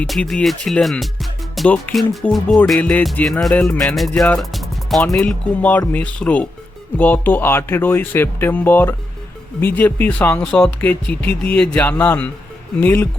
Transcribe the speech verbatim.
চিঠি দিয়েছিলেন দক্ষিণ পূর্ব রেলের জেনারেল ম্যানেজার অনিল কুমার মিশ্র গত আঠেরোই সেপ্টেম্বর বিজেপি সাংসদকে চিঠি দিয়ে জানান নীল